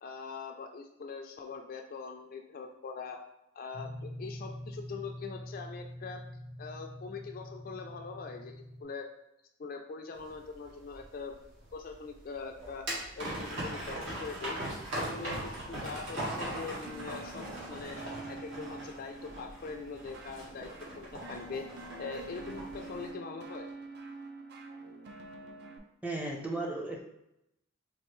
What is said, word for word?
আহ বা স্কুলের সবার বেতন নির্ধারণ করা। আহ তো এই সব কিছুর জন্য কি হচ্ছে আমি একটা কমিটি গঠন করলে ভালো হয়, যে স্কুলে স্কুলের পরিচালনার জন্য জন্য একটা প্রশাসনিক আহ, একটা রেসপন্সিবিলিটি অথরিটি, তাহলে তারা হচ্ছে যে উম, আহ, সব মানে এক একজন হচ্ছে দায়িত্ব ভাগ করে দিল যে কার দায়িত্ব কোনটা থাকবে। আহ, এরকম একটা করলে কি ভালো হয়? হ্যাঁ, হ্যাঁ, তোমার